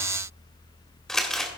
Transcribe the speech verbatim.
(no speech)